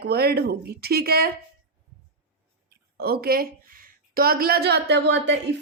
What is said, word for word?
Word होगी, ठीक है। ओके, तो अगला जो आता है वो आता है